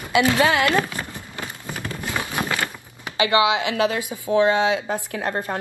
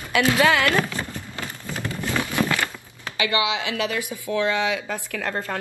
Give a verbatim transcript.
And then I got another Sephora Best Skin Ever foundation.